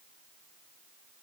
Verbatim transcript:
(no speech)